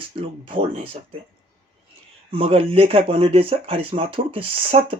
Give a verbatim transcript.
लोग भूल नहीं सकते। मगर लेखक व निर्देशक हरीश माथुर के सख्त